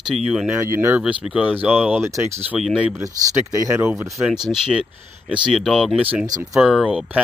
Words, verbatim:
to you, and now you're nervous because oh, all it takes is for your neighbor to stick their head over the fence and shit and see a dog missing some fur or a pat